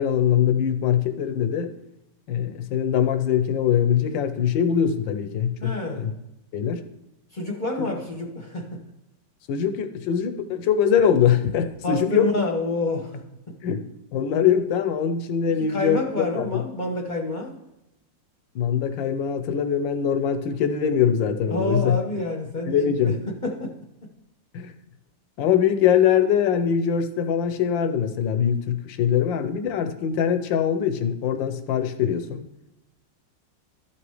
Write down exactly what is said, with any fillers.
anlamda büyük marketlerinde de e, senin damak zevkine uyabilecek her türlü şey buluyorsun tabii ki. Çok şeyler. Sucuk var mı abi, sucuk? Sucuk, sucuk çok özel oldu. Sucuk yok. O. Onlar yoktu ama onun içinde... Kaymak var ama, manda kaymağı. Manda kaymağı hatırlamıyorum. Ben normal Türkiye'de demiyorum zaten. Aa abi yani sen bilemeyeceğim. Ama büyük yerlerde yani New Jersey'de falan şey vardı mesela. Büyük Türk şeyleri vardı. Bir de artık internet çağı olduğu için oradan sipariş veriyorsun.